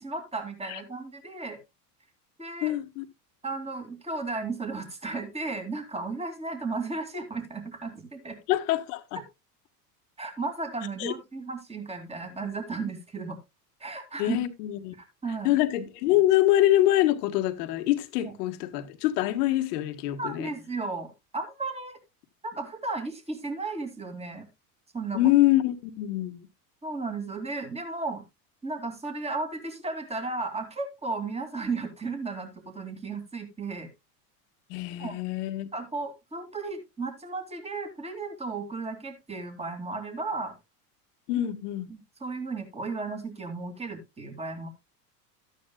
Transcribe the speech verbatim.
しまったみたいな感じで、で、うんうん。あの、兄弟にそれを伝えて、なんかお祝いしないとまずいらしいよみたいな感じで。まさかの両親発信会みたいな感じだったんですけど。ね、うん。はい。でもなんか自分が生まれる前のことだから、いつ結婚したかってちょっと曖昧ですよね、記憶ね。なんですよ。あんまり、なんか普段意識してないですよね。そんなうこと。ーん。そうなんですよ。で、でも、なんかそれで慌てて調べたら、あ、結構皆さんやってるんだなってことに気がついて、へもえ。う、あ、こう、本当にまちまちでプレゼントを送るだけっていう場合もあれば、うんうん。そういうふうにこうお祝いの席を設けるっていう場合も